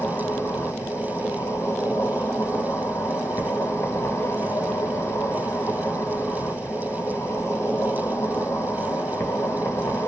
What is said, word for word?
(no speech)